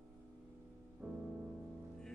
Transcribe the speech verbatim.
(no speech)